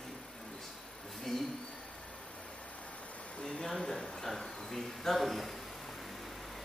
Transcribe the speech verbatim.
V ini ada kan V W